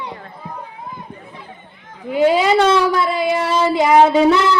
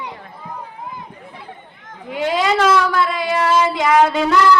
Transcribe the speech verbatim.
ಏನೋ ಮರಯ ನ್ಯಾದಿನ